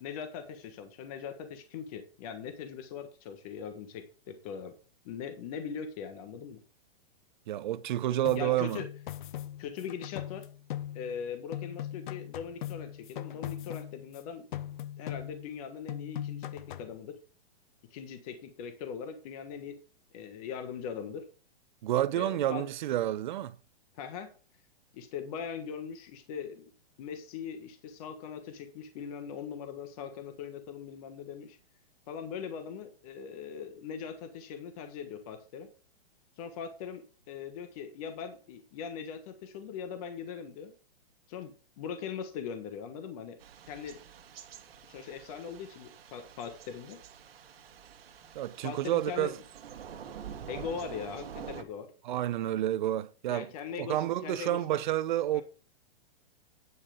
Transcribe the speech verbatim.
Necati Ateş'le çalışıyor. Necati Ateş kim ki? Yani ne tecrübesi var ki çalışıyor yardım teknik direktör olarak? Ne, ne biliyor ki yani, anladın mı? Ya o Türk hocalarda ya var kötü, ama. Kötü bir gidişat var. Ee, Burak Elmas diyor ki Dominik Torrent çekelim. Dominik Torrent dediğin adam herhalde dünyanın en iyi ikinci teknik adamıdır. İkinci teknik direktör olarak dünyanın en iyi e, yardımcı adamıdır. Guardiola'nın ee, yardımcısıydı herhalde değil mi? Hı hı. İşte Bayern görmüş, işte Messi'yi işte sağ kanata çekmiş, bilmem ne, on numaradan sağ kanata oynatalım bilmem ne demiş falan, böyle bir adamı e, Necati Ateş yerine tercih ediyor Fatih Terim. Sonra Fatih Terim e, diyor ki ya ben ya Necati Ateş olur ya da ben giderim diyor. Sonra Burak Elmas'ı da gönderiyor, anladın mı? Hani kendi sonuçta efsane olduğu için Fatih Terim'de. Ya Türk hocalar da biraz ego var ya, hakikaten ego var. Aynen öyle, ego var. Ya yani Okan Buruk da şu an başarılı ol